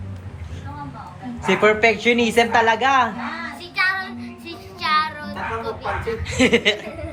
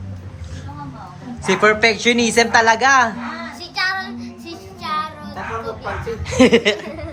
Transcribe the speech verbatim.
Si perfectionism talaga. Ah, si Charo, si Charo. Tapos magpansit.